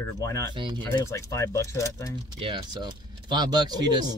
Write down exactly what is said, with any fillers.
Why not? Thing here. I think it was like five bucks for that thing. Yeah, so five bucks feed Ooh. us